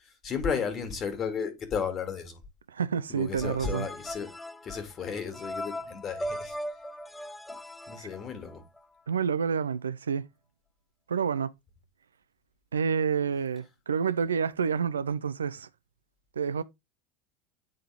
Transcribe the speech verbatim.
Siempre hay alguien cerca que, que te va a hablar de eso. Sí, que se, se va y se, que se fue eso y que te cuenta. No sé, es muy loco. Es muy loco, realmente, sí. Pero bueno. Eh, creo que me tengo que ir a estudiar un rato, entonces te dejo.